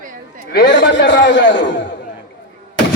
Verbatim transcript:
వీరభద్రరావు గారు